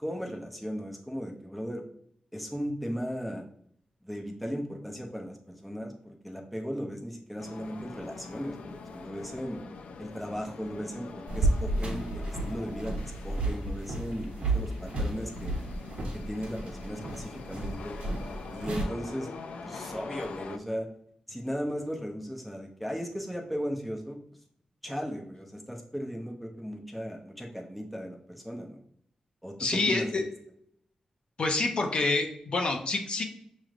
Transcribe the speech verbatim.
¿Cómo me relaciono? Es como de que, brother, es un tema de vital importancia para las personas porque el apego lo ves ni siquiera solamente en relaciones, güey. O sea, lo ves en el trabajo, lo ves en por qué escogen el estilo de vida que escogen, lo ves en incluso los patrones que, que tiene la persona específicamente. Y entonces, pues obvio, güey. O sea, si nada más lo reduces a de que, ay, es que soy apego ansioso, pues chale, güey. O sea, estás perdiendo, creo que mucha, mucha carnita de la persona, ¿no? ¿O tú qué Sí, opinas de eh, esto? pues sí, porque, bueno, sí, sí,